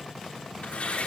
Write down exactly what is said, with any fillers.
(no speech)